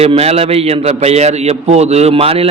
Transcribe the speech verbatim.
மேலவை என்ற பெயர் எப்போது மாநில